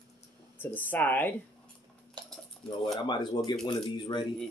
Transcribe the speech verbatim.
to the side. You know what? I might as well get one of these ready.